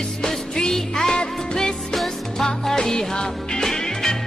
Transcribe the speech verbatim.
Christmas tree at the Christmas party hop.